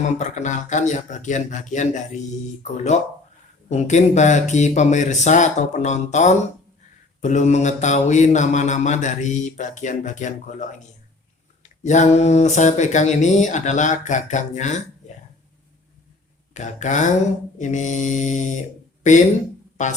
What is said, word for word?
memperkenalkan ya bagian-bagian dari golok. Mungkin bagi pemirsa atau penonton belum mengetahui nama-nama dari bagian-bagian golok ini. Yang saya pegang ini adalah gagangnya ya. Gagang, ini pin